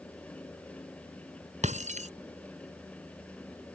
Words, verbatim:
(no speech)